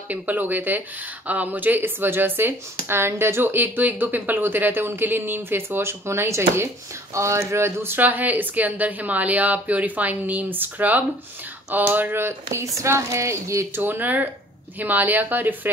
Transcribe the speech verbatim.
Pimple हो गए थे आ, मुझे इस वजह से। एंड जो एक दो एक दो पिंपल होते रहते हैं उनके लिए नीम फेस वॉश होना ही चाहिए। और दूसरा है इसके अंदर हिमालय प्योरीफाइंग नीम स्क्रब। और तीसरा है ये टोनर हिमालय का रिफ्रेश